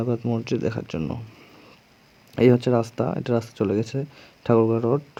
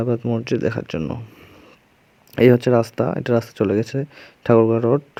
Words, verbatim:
মসজিদ দেখার জন্য। এই হচ্ছে রাস্তা, এটা রাস্তা চলে গেছে ঠাকুরগাঁও রোড।